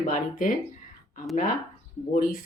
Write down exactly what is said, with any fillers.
বাড়িতে আমরা বড়ি